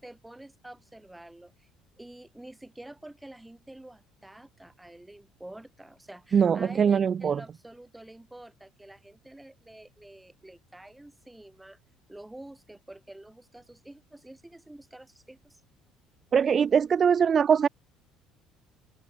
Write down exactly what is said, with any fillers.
te pones a observarlo y ni siquiera porque la gente lo ataca, a él le importa. O sea, No, es a que a él él no le en, en lo importa. absoluto le importa que la gente le, le, le, le caiga encima, lo juzgue porque él no busca a sus hijos y él sigue sin buscar a sus hijos. Pero que, y es que te voy a decir una cosa,